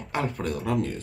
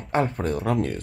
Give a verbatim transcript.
Alfredo Ramírez.